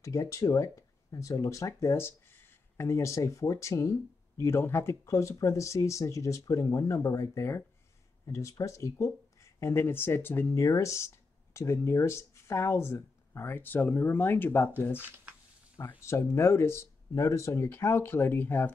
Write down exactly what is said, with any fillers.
to get to it. And so it looks like this. And then you're going to say fourteen. You don't have to close the parentheses since you're just putting one number right there. And just press equal. And then it said to the nearest, to the nearest thousand. All right, so let me remind you about this. All right, so notice, notice on your calculator you have